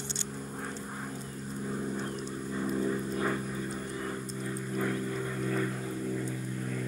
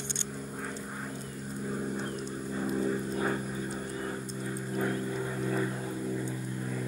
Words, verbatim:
(no speech)